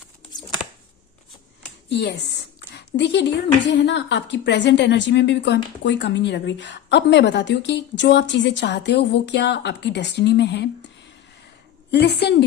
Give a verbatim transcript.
Yes देखिए dear, मुझे है ना आपकी प्रेजेंट एनर्जी में भी को, कोई कमी नहीं लग रही। अब मैं बताती हूँ कि जो आप चीजें चाहते हो वो क्या आपकी डेस्टिनी में है। लिसन